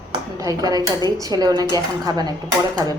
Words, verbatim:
ঢাইকা রাইখা দিই। ছেলেও নাকি এখন খাবে না, একটু পরে খাবে,